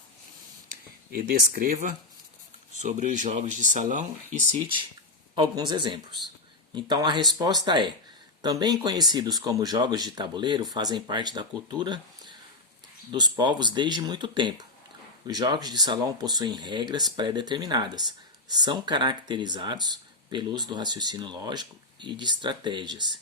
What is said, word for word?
e descreva sobre os jogos de salão e cite alguns exemplos. Então a resposta é: também conhecidos como jogos de tabuleiro fazem parte da cultura dos povos desde muito tempo. Os jogos de salão possuem regras pré-determinadas, são caracterizados pelo uso do raciocínio lógico e de estratégias,